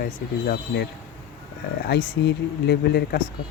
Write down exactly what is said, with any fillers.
এসে আপনার আইসির লেভেলের কাজ করে।